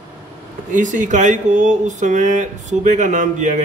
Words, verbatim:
इस इकाई को उस समय सूबे का नाम दिया गया।